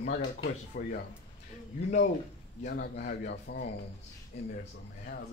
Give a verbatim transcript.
I got a question for y'all. You know, y'all not gonna have your phones in there, so man, how's